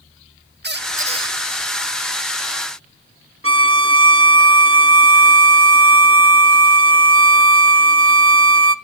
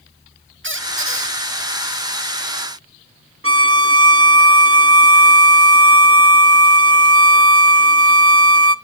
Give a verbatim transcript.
(no speech)